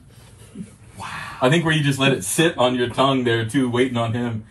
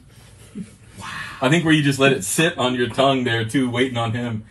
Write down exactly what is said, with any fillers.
Wow. I think where you just let it sit on your tongue there too, waiting on him.